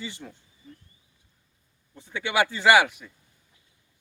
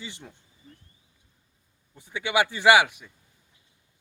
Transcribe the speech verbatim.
batismo. Você tem que batizar-se.